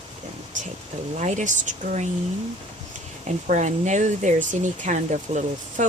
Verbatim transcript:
Then take the lightest green, and where I know there's any kind of little